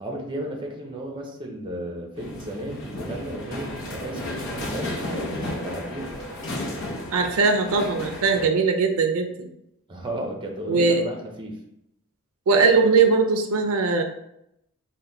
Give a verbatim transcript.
عمرو دياب انا فاكر ان هو مثل آه، فيلم زمان وغنى اغنيه اسمها اسف عارفها؟ عارفاها طبعا، عارفاها جميلة جدا جدا. اه كانت و... اغنيه دمها خفيف. وقال أغنية برضو اسمها